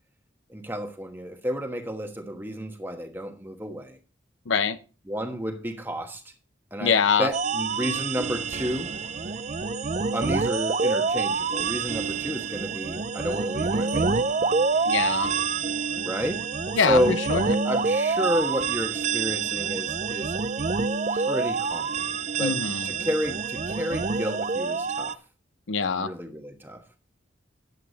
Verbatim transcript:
in California, if they were to make a list of the reasons why they don't move away, Right. one would be cost, and I Yeah. bet reason number two and these are interchangeable. Reason number two is gonna be, I don't wanna leave my family behind. Yeah. Right? Yeah, for So, sure. I'm sure what you're experiencing is is pretty common, but to Mhm. carry to carry guilt with you is tough. Yeah. Really, really tough.